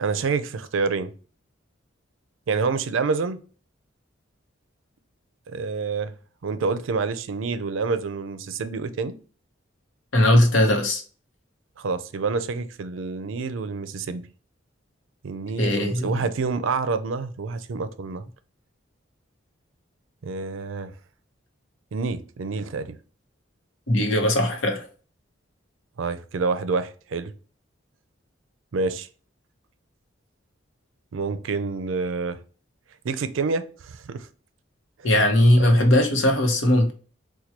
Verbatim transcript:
انا شاكك في اختيارين. يعني هو مش الامازون، آه وانت قلت معلش النيل والامازون والمسيسيبي وايه تاني؟ انا قلت ثلاثة بس. خلاص يبقى انا شاكك في النيل والمسيسيبي. النيل والمسيسيبي، إيه. واحد فيهم اعرض نهر وواحد فيهم اطول نهر. آه النيل النيل تقريبا. دي إجابة صح فعلا. طيب كده واحد واحد، حلو. ماشي. ممكن آه ليك في الكيمياء؟ يعني ما بحبهاش بصراحة بس ممكن.